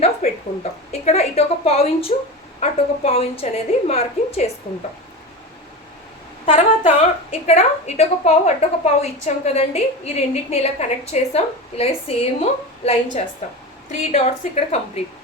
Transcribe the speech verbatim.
Half పెట్టుకుంటాం. ఇక్కడ ఇటు ఒక పావు ఇంచు అటు ఒక పావు ఇంచు అనేది మార్కింగ్ చేసుకుంటాం. తర్వాత ఇక్కడ ఇటు ఒక పావు అటు ఒక పావు ఇచ్చాం కదండి, ఈ రెండింటిని ఇలా కనెక్ట్ చేసాం. ఇలాగే సేమ్ లైన్ చేస్తాం. త్రీ డాట్స్ ఇక్కడ కంప్లీట్.